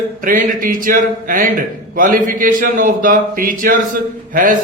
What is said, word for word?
trained teacher and qualification of the teachers has